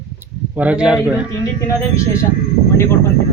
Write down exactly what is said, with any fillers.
ತಿಂಡಿ ತಿನ್ನೋದೇ ವಿಶೇಷ, ಮಂಡಿ ಕೊಡ್ಕೊಂಡು